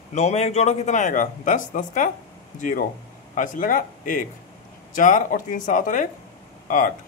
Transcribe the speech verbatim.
नौ में एक जोड़ो कितना आएगा दस, दस का जीरो, हासिल लगा एक। चार और तीन सात और एक आठ,